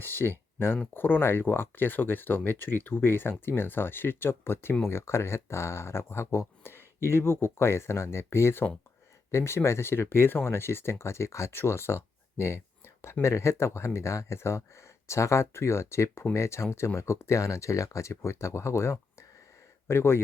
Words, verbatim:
씨는 코로나십구 악재 속에서도 매출이 두 배 이상 뛰면서 실적 버팀목 역할을 했다라고 하고, 일부 국가에서는 네, 배송, 램시마이서씨를 배송하는 시스템까지 갖추어서 네, 판매를 했다고 합니다. 해서 자가 투여 제품의 장점을 극대화하는 전략까지 보였다고 하고요. 그리고